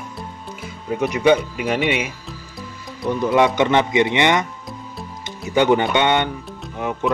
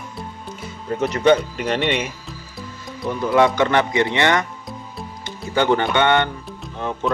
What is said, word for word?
Berikut juga dengan ini untuk laker nut gearnya kita gunakan uh, ukuran